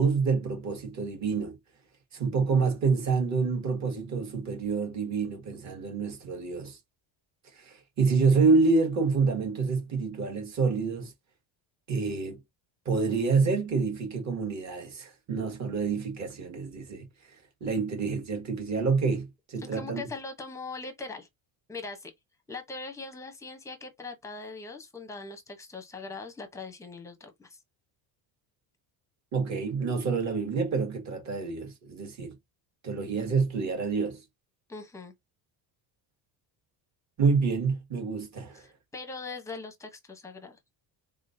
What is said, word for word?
luz del propósito divino. Es un poco más pensando en un propósito superior divino, pensando en nuestro Dios. Y si yo soy un líder con fundamentos espirituales sólidos, eh, podría ser que edifique comunidades, no solo edificaciones, dice la inteligencia artificial. Ok, se Como trata... que se lo tomó literal. Mira, sí. La teología es la ciencia que trata de Dios, fundada en los textos sagrados, la tradición y los dogmas. Ok, no solo la Biblia, pero que trata de Dios. Es decir, teología es estudiar a Dios. Ujú. Muy bien, me gusta. Pero desde los textos sagrados.